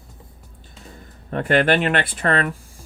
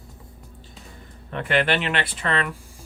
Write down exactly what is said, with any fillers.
Okay, then your next turn,